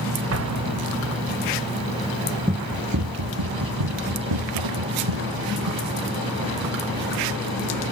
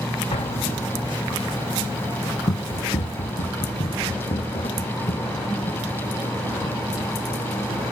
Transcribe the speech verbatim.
(no speech)